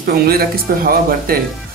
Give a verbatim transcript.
पे उंगली रख के इस पे हवा भरते हैं